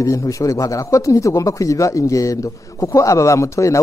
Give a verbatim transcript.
ibintu bishobore guhagarara kuko ntitugomba kwiba ingendo kuko aba bamutoye